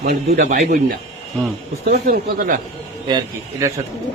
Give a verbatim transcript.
মানে দুইটা ভাই বোন না, বুঝতে পারছেন কথাটা আর কি এটার সাথে।